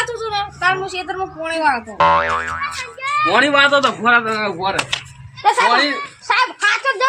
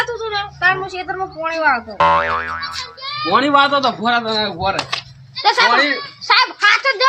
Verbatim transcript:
તું તું ને તાર મો ખેતરમાં પાણી વાળતો પાણી વાળતો તો ફોરા ફોરે સાહેબ સાહેબ કાચ જ